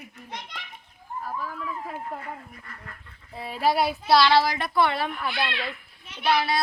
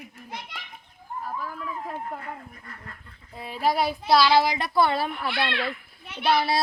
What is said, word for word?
അപ്പോൾ നമ്മുടെ ഇതാ ഗൈസ് കാണാവളുടെ കുളം അതാണ് ഗൈസ്. ഇതാണ്